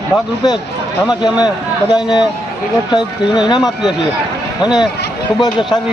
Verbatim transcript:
ભાગરૂપે આમાંથી અમે બધાને પ્રોત્સાહિત કરીને ઇનામ આપીએ છીએ અને ખૂબ જ સારી